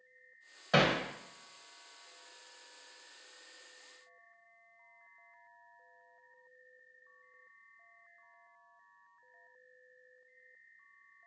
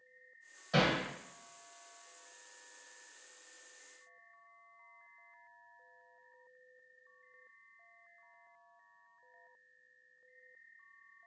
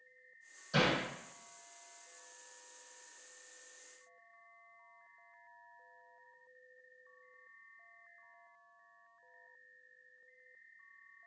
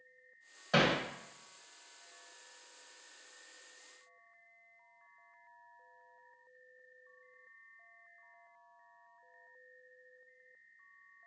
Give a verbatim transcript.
(no speech)